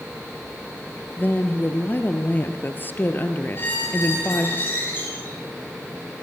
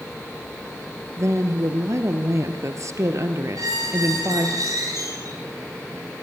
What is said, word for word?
Then he would light a lamp that stood under it, and in five